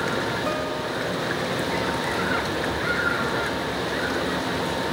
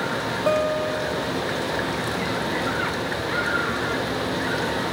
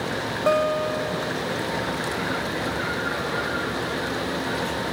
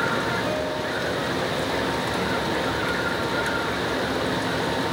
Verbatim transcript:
(no speech)